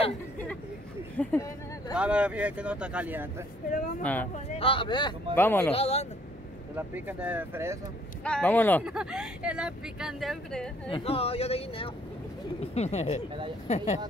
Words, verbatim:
A ver, fíjate que no está caliente. Pero vamos ah. a joder. Ah, ve. Vámonos. Se la pican de fresa. Ay, vámonos. No, se la pican de fresa. No, yo de guineo. Me la, me la